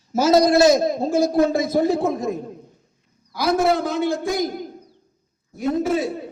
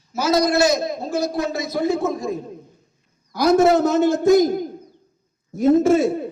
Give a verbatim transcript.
மாணவர்களே, உங்களுக்கு ஒன்றை சொல்லிக் கொள்கிறேன். ஆந்திரா மாநிலத்தில் இன்று